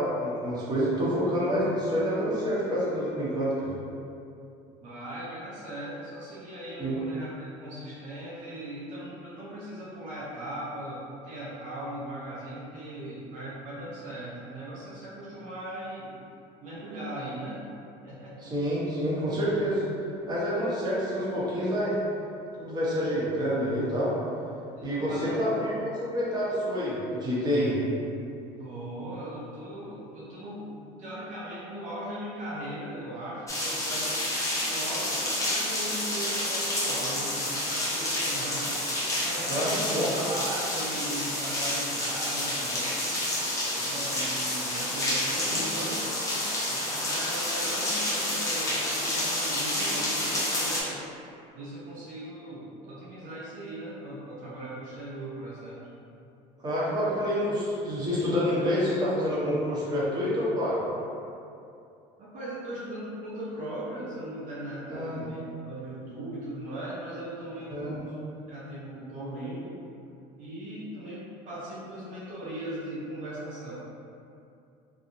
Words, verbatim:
umas coisas que eu tô focando mais nisso. Só ainda não deu certo com essa daí por enquanto, cara. Vai, vai dar certo. É só seguir aí um E- planejamento consistente. Então, não precisa pular etapa, tenha calma, devagarzinho, que vai, vai dando certo. O negócio é se acostumar e mergulhar aí, né? Sim, sim, com certeza. Mas vai dando certo, sim, aos pouquinhos vai. Tudo vai se ajeitando ali e tal. E Eu você tava. tá firme nessa empreitada sua aí, de T I. Tô, eu tô, eu tô no, teoricamente no auge da minha carreira, eu acho. Tô trabalhando no auge, só que eu tô evoluindo um pouco só. Não, não sei não. Mas é Ah, que que bom. trabalho e trabalho em casa também. Eu posso me desenvolver muito. Mas vamos ver, vamos evoluir e ver se eu consigo otimizar isso aí, né? Para trabalhar para o exterior, por exemplo. Ah, que bacana. E nos, estudando inglês, você tá fazendo algum curso gratuito ou pago? Rapaz, eu estou estudando por conta própria, usando a internet Ah, aí, no YouTube e tudo mais, mas eu também ah, uso o aplicativo Duolingo e também participo de umas mentorias de conversação.